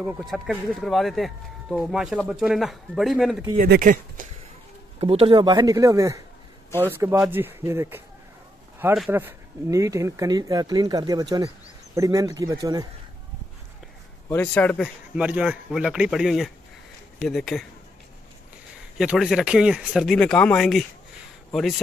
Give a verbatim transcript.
लोगों को छत का विजिट करवा देते हैं। तो माशाल्लाह बच्चों ने ना बड़ी मेहनत की है। देखें कबूतर जो बाहर निकले हुए हैं और उसके बाद जी ये देखें हर तरफ नीट क्लीन कर दिया बच्चों ने, बड़ी मेहनत की बच्चों ने। और इस साइड पे हमारी जो है वो लकड़ी पड़ी हुई है, ये देखें ये थोड़ी सी रखी हुई है, सर्दी में काम आएंगी। और इस